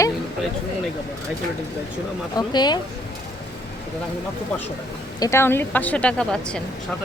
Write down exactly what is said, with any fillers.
ওকে, এটা অনলি পাঁচশো টাকা পাচ্ছেন।